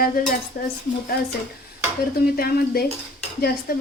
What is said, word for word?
जर जास्त मोठा असेल तर तुम्ही त्यामध्ये जास्त